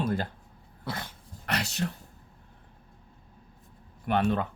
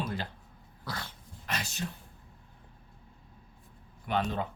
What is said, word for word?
놀자. 아 싫어. 그럼 안 놀아.